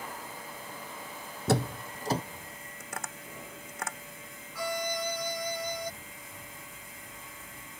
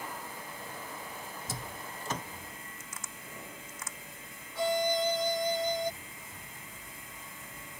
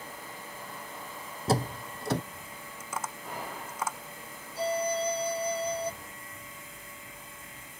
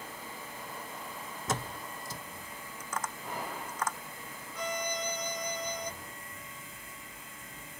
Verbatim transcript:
(no speech)